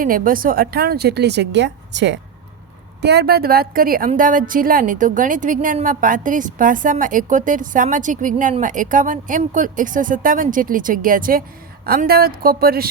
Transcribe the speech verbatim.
ને બસો અઠ્ઠાણું જેટલી જગ્યા છે। ત્યારબાદ વાત કરીએ અમદાવાદ જિલ્લાની, તો ગણિત વિજ્ઞાનમાં પાંત્રીસ, ભાષામાં એકોતેર, સામાજિક વિજ્ઞાનમાં એકાવન, એમ કુલ એકસો સત્તાવન જેટલી જગ્યા છે। અમદાવાદ કોર્પોરેશન